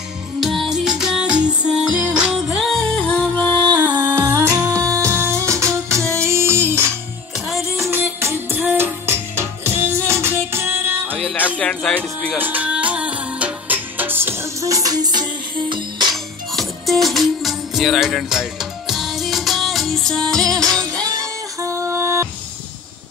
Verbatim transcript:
बारी बारी सारे हो गए हवा वो कई करने इधर बेकरार। अब ये लेफ्ट हैंड साइड स्पीकर सबसे सहर होते ही मगर ये राइट हैंड साइड बारी बारी सारे हो गए।